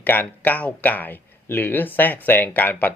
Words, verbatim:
การก้าวก่ายหรือแทรกแซงการป